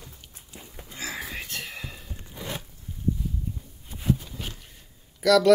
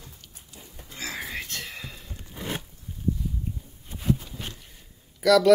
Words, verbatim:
Alright. God bless.